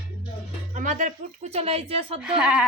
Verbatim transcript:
আমাদের পুটকু চলে এই যে সদ্য